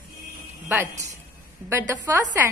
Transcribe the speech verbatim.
But. But the first sentence